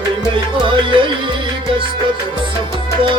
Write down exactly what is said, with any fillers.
Ay ay gasta